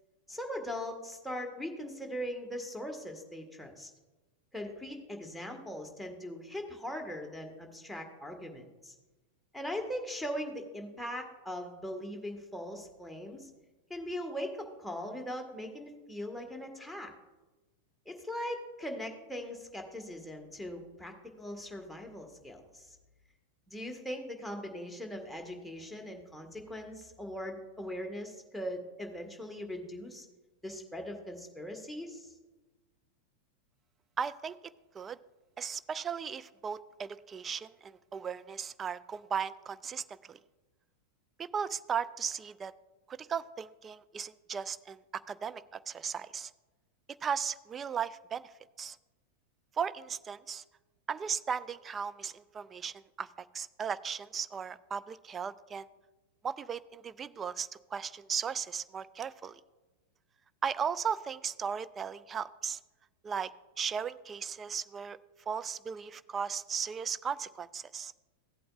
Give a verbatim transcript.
Some adults start reconsidering the sources they trust. Concrete examples tend to hit harder than abstract arguments. And I think showing the impact of believing false claims can be a wake up call without making it feel like an attack. It's like connecting skepticism to practical survival skills. Do you think the combination of education and consequence award awareness could eventually reduce the spread of conspiracies? I think it could, especially if both education and awareness are combined consistently. People start to see that critical thinking isn't just an academic exercise, it has real life benefits. For instance, understanding how misinformation affects elections or public health can motivate individuals to question sources more carefully. I also think storytelling helps, like sharing cases where false belief caused serious consequences.